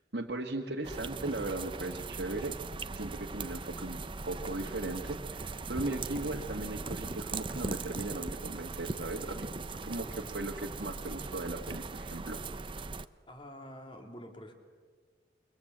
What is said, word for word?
Me pareció interesante, la verdad me parece chévere. Siento que tiene un enfoque un poco diferente. Pero mira que igual también hay cositas como que no me terminaron de convencer, ¿sabes? A ti, como que fue lo que más te gustó de la peli, por ejemplo. Ah, bueno, por ejemplo.